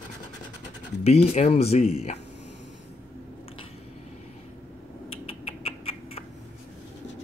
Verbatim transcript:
B M Z.